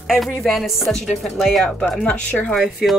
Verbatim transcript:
every van is such a different layout, but I'm not sure how I feel